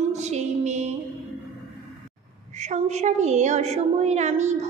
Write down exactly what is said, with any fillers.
সেই মেয়ে। সংসারে অসময়ের আমি